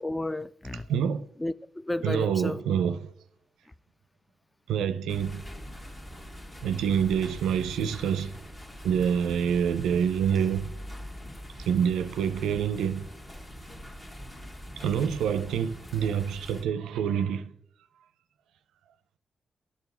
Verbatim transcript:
or No, they can prepare by no, themselves? no. I think I think there's my sisters. They they usually they're preparing them, and also I think they have started already.